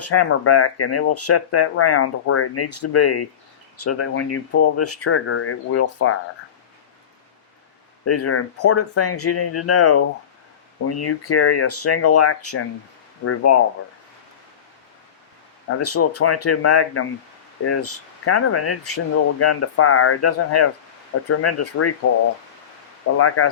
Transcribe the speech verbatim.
hammer back, and it will set that round to where it needs to be so that when you pull this trigger, it will fire. These are important things you need to know when you carry a single action revolver. Now this little twenty-two Magnum is kind of an interesting little gun to fire. It doesn't have a tremendous recoil, but like I